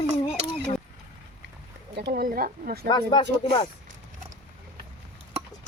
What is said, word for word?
দেখেন বন্ধুরা মশলা বাস বাসমতি বাস